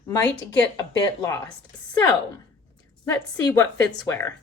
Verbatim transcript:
might get a bit lost. So let's see what fits where.